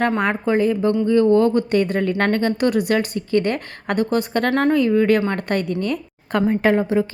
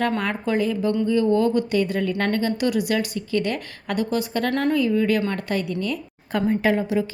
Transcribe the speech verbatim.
ಮಾಡ್ಕೊಳ್ಳಿ, ಬಂಗಿ ಹೋಗುತ್ತೆ ಇದರಲ್ಲಿ. ನನಗಂತೂ ರಿಸಲ್ಟ್ ಸಿಕ್ಕಿದೆ, ಅದಕ್ಕೋಸ್ಕರ ನಾನು ಈ ವಿಡಿಯೋ ಮಾಡ್ತಾಯಿದ್ದೀನಿ. ಕಮೆಂಟಲ್ಲಿ ಒಬ್ಬರು